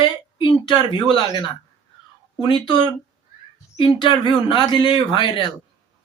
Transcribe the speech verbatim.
Interview লাগে না, উনি তো ইন্টারভিউ না দিলেই ভাইরাল।